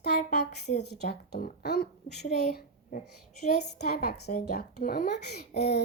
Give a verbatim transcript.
Starbucks yazacaktım. Ama şuraya şuraya Starbucks yazacaktım ama e,